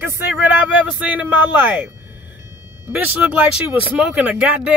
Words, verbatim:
cigarette I've ever seen in my life. Bitch looked like she was smoking a goddamn